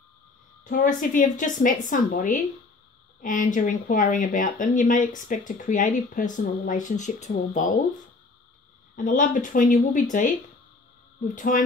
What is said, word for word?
Taurus, if you've just met somebody and you're inquiring about them, you may expect a creative personal relationship to evolve. And the love between you will be deep, with time